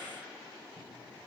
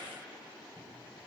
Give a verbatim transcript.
(no speech)